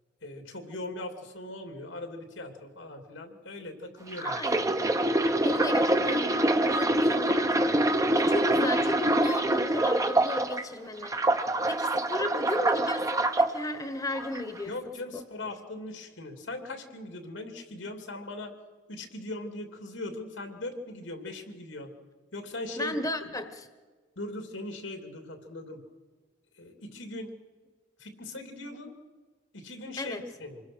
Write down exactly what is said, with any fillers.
Eee, çok yoğun bir hafta sonu olmuyor. Arada bir tiyatro falan filan. Öyle takılıyorum. Aynen. Beni de gittiğim rahatlıyorum. Ve çok güzel, çok mutlu oldum geçirmene. Peki spora bugün mü gidiyorsun? Peki her, hani her gün mü Yok gidiyorsun? canım, spora haftanın üç günü. Sen kaç gün gidiyordun? Ben üç gidiyorum. Sen bana üç gidiyorum diye kızıyordun. Sen dört mü gidiyorsun? Beş mi gidiyorsun? Yok sen Ben şeydi. dört. Dur dur senin şeydi. Dur hatırladım. Ee, iki gün fitness'a gidiyordun. İki gün şeydi Evet. senin.